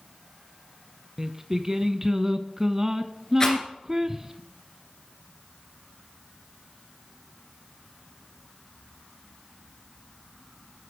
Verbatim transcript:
It's beginning to look a lot like Christmas.